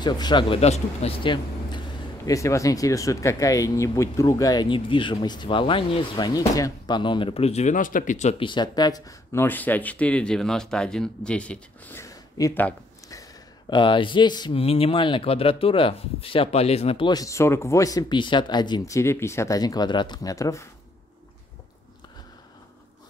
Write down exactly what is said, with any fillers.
Все в шаговой доступности. Если вас интересует какая-нибудь другая недвижимость в Алании, звоните по номеру плюс девяносто пятьсот пятьдесят пять ноль шестьдесят четыре девяносто один десять. Итак, здесь минимальная квадратура, вся полезная площадь сорок восемь пятьдесят один пятьдесят один квадратных метров.